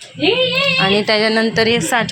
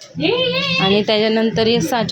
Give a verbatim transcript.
आणि त्याच्यानंतर हे साठ